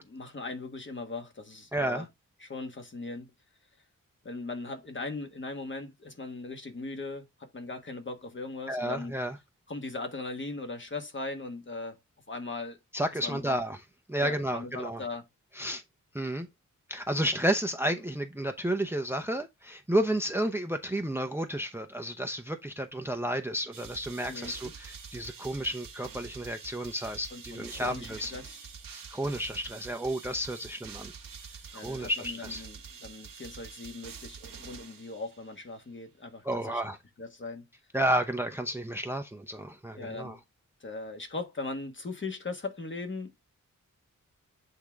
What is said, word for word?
machen einen wirklich immer wach. Das ist, äh, Ja. schon faszinierend. Wenn man hat in einem in einem Moment ist man richtig müde, hat man gar keine Bock auf irgendwas und Ja, dann ja. kommt dieser Adrenalin oder Stress rein und, äh, auf einmal Zack, ist ist man man da. Ja, ja, genau, man genau. da. Mhm. Also, Stress ist eigentlich 'ne natürliche Sache, nur wenn's irgendwie übertrieben neurotisch wird, also, dass du wirklich da drunter leidest oder dass du merkst, Mhm. dass du diese komischen körperlichen Reaktionen zeigst, Und die so du nicht haben chronischer willst. Stress. Chronischer Stress, ja, oh, das hört sich schlimm an. Ja, da hat Chronischer man dann Stress. dann vierundzwanzig sieben wirklich rund um die Uhr, auch wenn man schlafen geht, einfach Oha. gestresst sein. Ja, genau, da kannst du nicht mehr schlafen und so. Ja, Ja, ja. genau. Äh, ich glaube, wenn man zu viel Stress hat im Leben